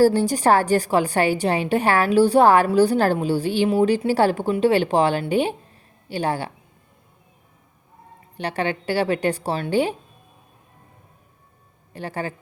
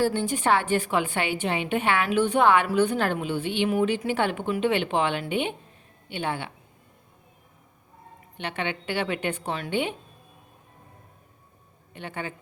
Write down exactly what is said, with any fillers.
నుంచి స్టార్ట్ చేసుకోవాలి. Side joint, hand loose, arm loose, నడుము లూజు ఈ మూడింటిని కలుపుకుంటూ వెళ్ళిపోవాలండి. ఇలాగా ఇలా కరెక్ట్గా పెట్టేసుకోండి. ఇలా కరెక్ట్